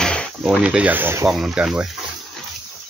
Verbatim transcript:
โอ้นี่ก็อยากออกกล้องเหมือนกันเว้ย